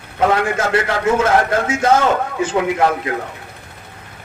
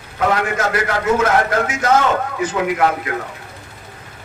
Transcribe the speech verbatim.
फलाने का बेटा डूब रहा है, जल्दी जाओ इसको निकाल के लाओ।